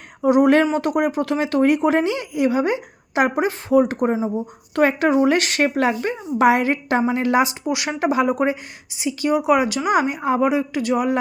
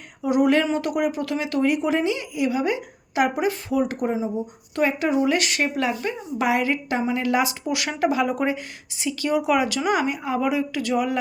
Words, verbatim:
রোলের মতো করে প্রথমে তৈরি করে নিয়ে এভাবে তারপরে ফোল্ড করে নেব। তো একটা রোলের শেপ লাগবে। বাইরেরটা মানে লাস্ট পোর্শনটা ভালো করে সিকিওর করার জন্য আমি আবারও একটু জল